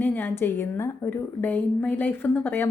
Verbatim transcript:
ഞാൻ ചെയ്യുന്ന ഒരു ഡേ ഇൻ മൈ ലൈഫ് എന്ന് പറയാൻ